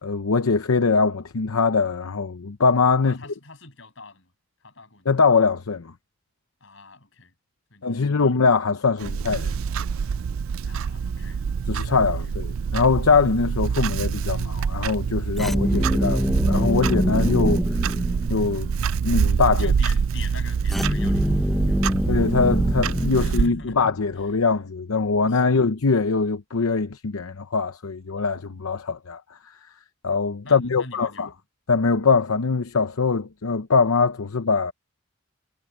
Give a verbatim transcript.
呃，我姐非得让我听她的，然后我爸妈那那他是他是比较大的吗？他大过你吗？要大我两岁嘛。啊，OK，所以你呃，其实我们是你俩还算是一代人，啊，OK，只是差两岁。然后家里那时候父母也比较忙，然后就是让我姐姐带我，然后我姐呢又又那种大姐，就点点那个点那个要你对她她又是一副大姐头的样子，但我呢又倔又又不愿意听别人的话，所以我俩就老吵架。然后那但没有那你们有办法，但没有办法，那种小时候呃爸妈总是把